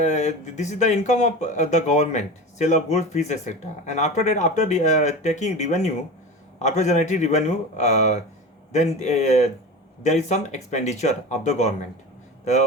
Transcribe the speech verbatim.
Uh, this is the income of uh, the government, sale of goods, fees, et cetera. And after that, after the, uh, taking revenue, after generating revenue, uh, then uh, there is some expenditure of the government.